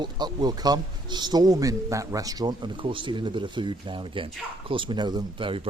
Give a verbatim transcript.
Up will come, storming that restaurant and of course stealing a bit of food now and again. Of course we know them very, very